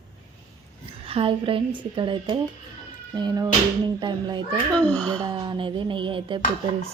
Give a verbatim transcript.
hi friends, ఇక్కడైతే నేను evening టైంలో అయితే మీగడ అనేది నెయ్యి అయితే ప్రిపేర్